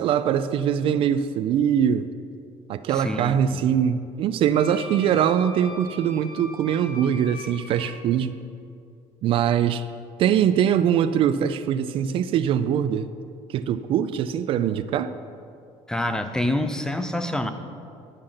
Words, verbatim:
sei lá, parece que às vezes vem meio frio, aquela carne Sim. assim, não sei, mas acho que em geral eu não tenho curtido muito comer hambúrguer assim de fast food. Mas tem, tem algum outro fast food assim, sem ser de hambúrguer, que tu curte assim pra me indicar? Cara, tem um sensacional.